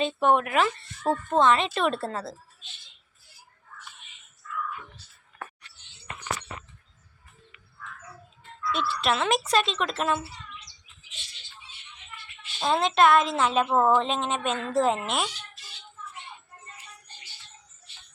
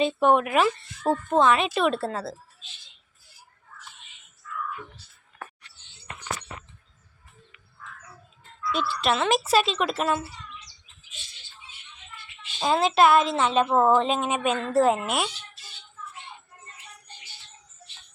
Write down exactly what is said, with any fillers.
പൗഡറും ഉപ്പുമാണ് ഇട്ട് കൊടുക്കുന്നത്. ഇട്ടൊന്ന് മിക്സാക്കി കൊടുക്കണം. എന്നിട്ട് അരി നല്ലപോലെ ഇങ്ങനെ വെന്ത് തന്നെ